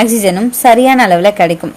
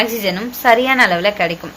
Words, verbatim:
ஆக்சிஜனும் சரியான அளவில் கிடைக்கும்.